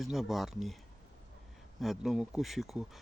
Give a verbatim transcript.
Різнобарвні. На одному кущику